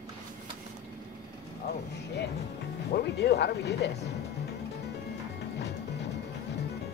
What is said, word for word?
Oh shit. What do we do? How do we do this?